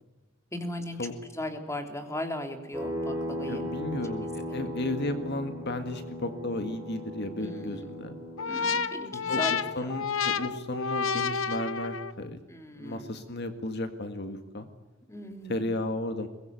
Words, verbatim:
Benim annem çok Çok güzel yapardı ve hâlâ yapıyor baklavayı. Ya, bilmiyorum. Ya, ev Cevizli. evde yapılan bence hiçbir baklava iyi değildir ya benim Hımm. gözümde. Hımm. Benimki Çünkü o güzel yapıyor. ustanın o ustanın o geniş mermer, eee, Hımm. masasında yapılacak bence o yufka. Hı hı. Tereyağı orada